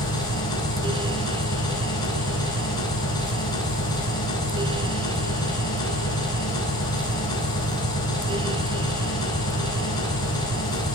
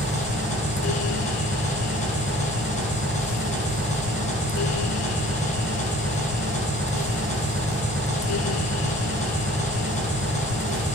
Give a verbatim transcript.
(no speech)